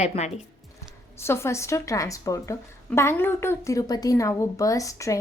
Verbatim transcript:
Type ಮಾಡಿ. So first transport. Bangalore to Tirupati ನಾವು bus, train